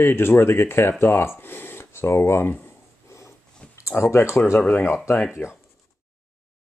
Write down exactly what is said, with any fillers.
is where they get capped off. So um, I hope that clears everything up. Thank you.